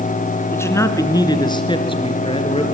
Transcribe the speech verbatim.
It should not be kneaded as stiff as beef bread, or